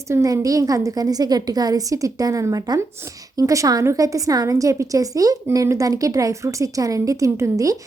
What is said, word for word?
ఇస్తుందండి. ఇంక అందుకనేసి గట్టిగా అరిసి తిట్టాను అనమాట. ఇంకా షానుకైతే స్నానం చేపించేసి నేను దానికి డ్రై ఫ్రూట్స్ ఇచ్చానండి, తింటుంది.